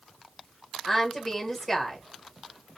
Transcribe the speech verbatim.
I'm to be in the sky.